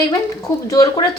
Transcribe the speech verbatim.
দেখবেন খুব জোর করে